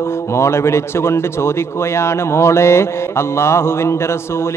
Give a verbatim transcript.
മോളെ വിളിച്ചുകൊണ്ട് ചോദിക്കുകയാണ്, മോളെ, അല്ലാഹുവിന്റെ റസൂൽ